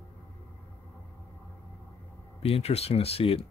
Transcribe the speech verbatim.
Be interesting to see it